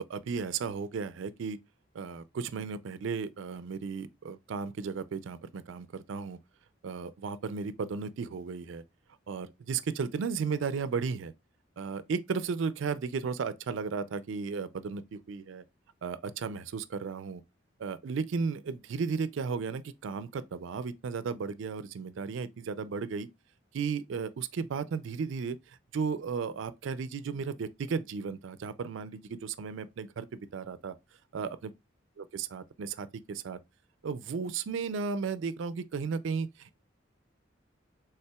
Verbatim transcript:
अभी ऐसा हो गया है कि अ, कुछ महीनों पहले अ, मेरी अ, काम की जगह पे जहाँ पर मैं काम करता हूँ अ, वहाँ पर मेरी पदोन्नति हो गई है और जिसके चलते ना ज़िम्मेदारियाँ बढ़ी हैं। अ, एक तरफ से तो ख़ैर देखिए थोड़ा-सा अच्छा लग रहा था कि अ, पदोन्नति हुई है अ, अच्छा महसूस कर रहा हूँ। अ, लेकिन धीरे-धीरे क्या हो गया ना कि काम का दबाव इतना ज़्यादा बढ़ गया और ज़िम्मेदारियाँ इतनी ज़्यादा बढ़ गई कि अ, उसके बाद ना धीरे-धीरे जो अ, आप कह लीजिए जो मेरा व्यक्तिगत जीवन था, जहाँ पर मान लीजिए कि जो समय मैं अपने घर पे बिता रहा था अ, अपने लोग के साथ, अपने साथी के साथ अ, वो उसमें ना मैं देख रहा हूँ कि कहीं न कहीं